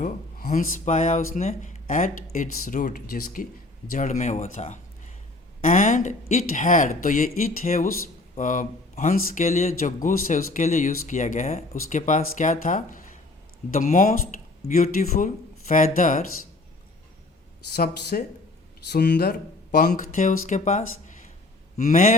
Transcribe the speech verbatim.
हंस पाया उसने एट इट्स रूट, जिसकी जड़ में वो था। एंड इट हैड, तो ये इट है उस हंस के लिए, जो गूस है उसके लिए यूज़ किया गया है। उसके पास क्या था? द मोस्ट ब्यूटीफुल फेदर्स, सबसे सुंदर पंख थे उसके पास। मेड